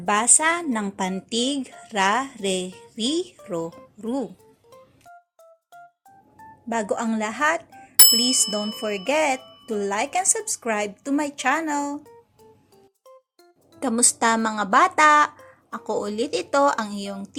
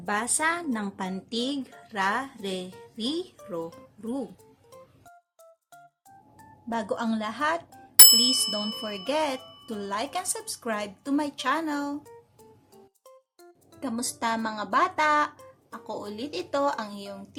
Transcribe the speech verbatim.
Basa ng pantig, ra, re, ri, ro, ru. Bago ang lahat, please don't forget to like and subscribe to my channel. Kamusta mga bata? Ako ulit ito ang iyong